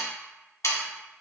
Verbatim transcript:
(no speech)